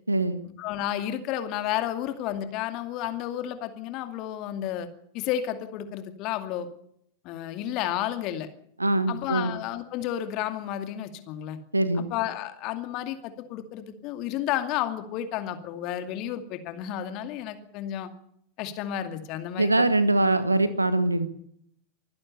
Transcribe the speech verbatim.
ம். அப்புறம் நான் இருக்கிற நான் வேற ஊருக்கு வந்துட்டேன். ஆனா ஊ அந்த ஊர்ல பார்த்தீங்கன்னா, அவ்ளோ அந்த இசை கத்துக் குடுக்குறதுக்குலாம் அவ்ளோ அ இல்ல, ஆளுங்க இல்ல. ஆ, அப்ப ஆ. அங்க கொஞ்சம் ஒரு கிராமம் மாதிரின்னு வச்சுக்கோங்களேன். அப்ப சரி. அந்த மாரி கத்துக் குடுக்குறதுக்கு இருந்தாங்க. அவங்க போயிட்டாங்க. அப்புறம் வேற வெளியூர் போயிட்டாங்க. அதனால எனக்கு கொஞ்சம் கஷ்டமா இருந்துச்சு. அந்த மாரி ஏதாவது கத்துக் ரெண்டு வ வரி பாட முடியுமா?